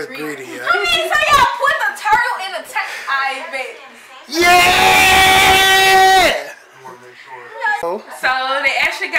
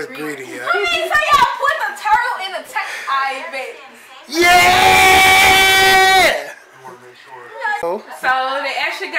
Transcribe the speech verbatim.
Greedy, yeah. I mean, so y'all put the turtle in the tank. I bet. Yeah! So they actually got